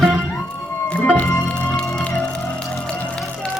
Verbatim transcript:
(no speech)